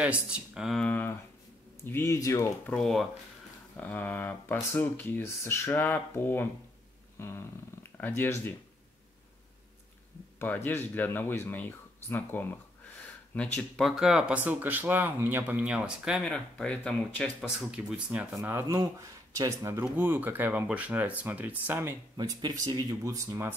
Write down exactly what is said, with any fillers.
часть э, видео про э, посылки из США по э, одежде. По одежде для одного из моих знакомых. Значит, пока посылка шла, у меня поменялась камера, поэтому часть посылки будет снята на одну, часть на другую. Какая вам больше нравится, смотрите сами. Но теперь все видео будут сниматься